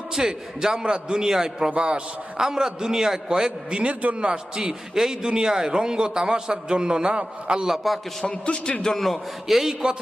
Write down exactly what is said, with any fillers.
হচ্ছে যে আমরা দুনিয়ায় প্রবাস, আমরা দুনিয়ায় কয়েক দিনের জন্য আসছি, এই দুনিয়ায় রঙ্গ তামাশার জন্য না, আল্লাহ পাকের সন্তুষ্টির জন্য। এই কথা